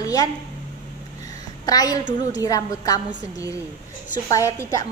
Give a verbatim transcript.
Kalian trial dulu di rambut kamu sendiri supaya tidak